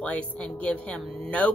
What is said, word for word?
place and give him no